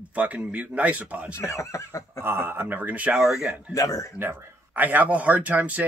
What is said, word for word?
fucking mutant isopods now. uh, I'm never going to shower again. Never. Never. I have a hard time saying